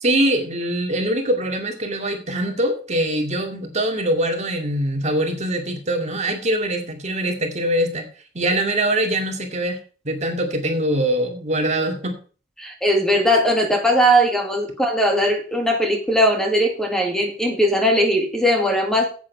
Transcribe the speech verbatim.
Sí, l- el único problema es que luego hay tanto que yo todo me lo guardo en favoritos de TikTok, ¿no? Ay, quiero ver esta, quiero ver esta, quiero ver esta. Y a la mera hora ya no sé qué ver de tanto que tengo guardado. Es verdad, o no te ha pasado, digamos, cuando vas a ver una película o una serie con alguien y empiezan a elegir y se demoran más